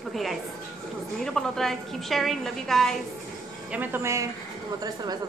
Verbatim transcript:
Okay guys, nos meet up on otra. Keep sharing, love you guys. Ya me tomé como tres cervezas.